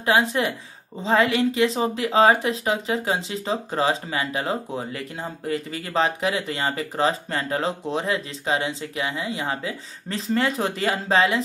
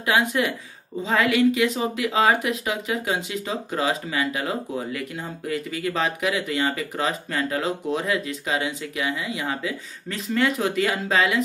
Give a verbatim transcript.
Sense है while in case of the earth structure consist of crust, mantle और core। लेकिन हम पृथ्वी की बात करें तो यहाँ पे crust, mantle और core है, जिस कारण से क्या है यहाँ पे मिसमैच होती है, अनबैलेंस